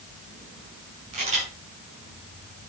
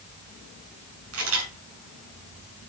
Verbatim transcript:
(no speech)